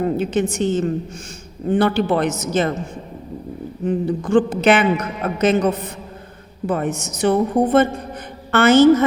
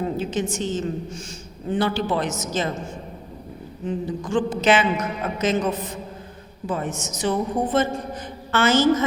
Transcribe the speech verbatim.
You can see um, naughty boys, yeah, group gang, a gang of boys. So who were eyeing her